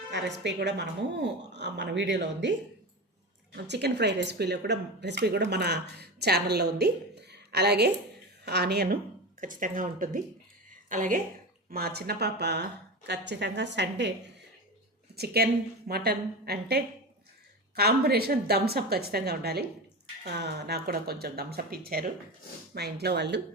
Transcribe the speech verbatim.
ఆ రెసిపీ కూడా మనము మన వీడియోలో ఉంది. చికెన్ ఫ్రై రెసిపీలో కూడా రెసిపీ కూడా మన ఛానల్లో ఉంది. అలాగే ఆనియన్ ఖచ్చితంగా ఉంటుంది. అలాగే మా చిన్న పాప ఖచ్చితంగా సండే చికెన్ మటన్ అంటే కాంబినేషన్ థమ్స్అప్ ఖచ్చితంగా ఉండాలి. నాకు కూడా కొంచెం థమ్స్అప్ ఇచ్చారు మా ఇంట్లో వాళ్ళు.